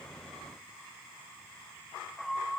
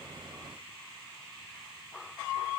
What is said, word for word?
(no speech)